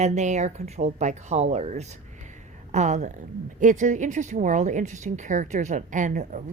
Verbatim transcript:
and they are controlled by collars. Uh, it's an interesting world, interesting characters, and, and